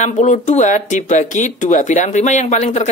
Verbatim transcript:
enam puluh dua dibagi dua. Bilangan prima yang paling terkecil